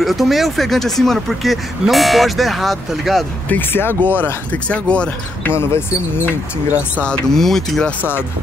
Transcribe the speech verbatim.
Eu tô meio ofegante assim, mano, porque não pode dar errado, tá ligado? Tem que ser agora, tem que ser agora. Mano, vai ser muito engraçado, muito engraçado.